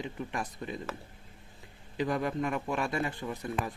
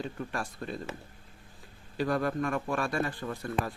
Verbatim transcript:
একটু টাচ করে দেবেন। এভাবে আপনারা পড়া দেন, একশো পার্সেন্ট কাজ